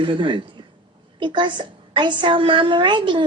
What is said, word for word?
Because I saw Mama riding